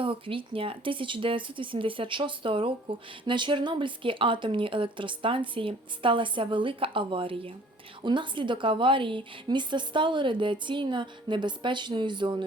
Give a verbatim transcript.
квітня тисяча дев'ятсот вісімдесят шостого року на Чорнобильській атомній електростанції сталася велика аварія. Унаслідок аварії місто стало радіаційно небезпечною зоною.